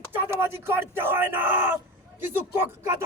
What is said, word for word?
চাঁদাবাজি করতে হয় না, কিছু